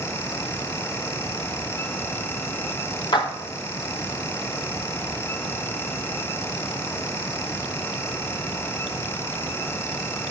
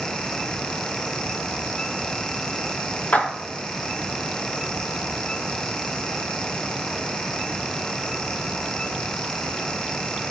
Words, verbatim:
(no speech)